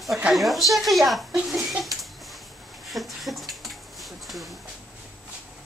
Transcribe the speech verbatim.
Dat kan je wel zeggen, ja.